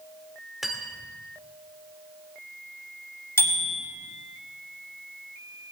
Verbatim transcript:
(no speech)